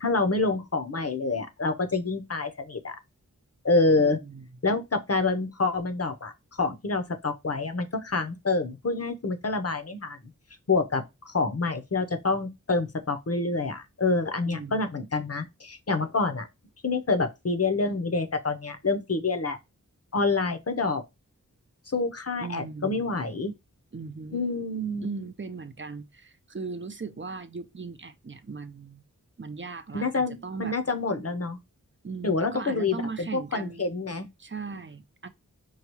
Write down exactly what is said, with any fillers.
ถ้าเราไม่ลงของใหม่เลยอ่ะเราก็จะยิ่งตายสนิทอ่ะเอออืมแล้วกับการมันพอมันดรอปอ่ะของที่เราสต็อกไว้อะมันก็ค้างเติ่งพูดง่ายๆคือมันก็ระบายไม่ทันบวกกับของใหม่ที่เราจะต้องเติมสต็อกเรื่อยๆอ่ะเอออันเนี้ยก็หนักเหมือนกันนะอย่างเมื่อก่อนอ่ะที่ไม่เคยแบบซีเรียสเรื่องนี้เลยแต่ตอนเนี้ยเริ่มซีเรียสแหละออนไลน์ก็ดรอปสู้ค่าอืแอดก็ไม่ไหวมอือฮึ อือืมมเป็นเหมือนกัน คือรู้สึกว่ายุคยิงแอดเนี่ยมันมันยากละน่าจะอาจจะต้องแบบ มันน่าจะหมดแล้วเนาะอืมหรือว่าเราก็ต้องไปอาจจะต้องลุยแบบมาแข่งกันเป็นพวกคอนเทนต์นะใช่